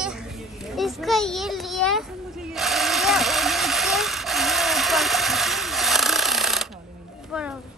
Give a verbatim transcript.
इसका ये लिया ये ऊपर